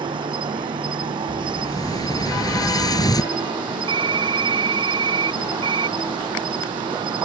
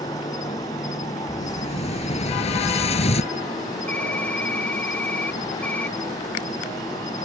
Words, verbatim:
(no speech)